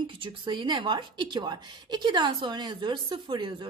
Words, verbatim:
küçük sayı ne var? iki var. iki'den sonra yazıyoruz. sıfır yazıyoruz.